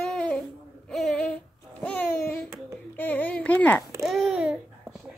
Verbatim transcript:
Peanut.